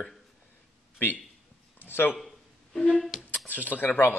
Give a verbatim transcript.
B. So let's just look at a problem.